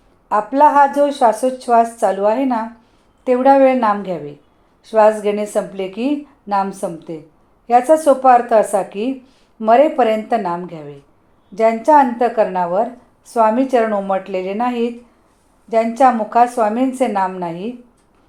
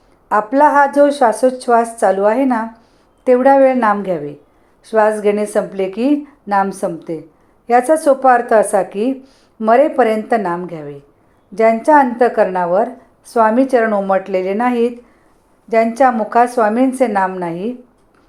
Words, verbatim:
आपला हा जो श्वासोच्छ्वास चालू आहे ना, तेवढा वेळ नाम घ्यावे. श्वास घेणे संपले की नाम संपते. याचा सोपा अर्थ असा की मरेपर्यंत नाम घ्यावे. ज्यांच्या अंतःकरणावर स्वामीचरण उमटलेले नाहीत, ज्यांच्या मुखात स्वामींचे नाम नाही,